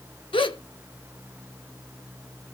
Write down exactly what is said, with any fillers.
(no speech)